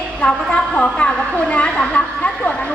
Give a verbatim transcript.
เราก็จะขอกล่าวขอบคุณนะสำหรับท่านส่วนอนุ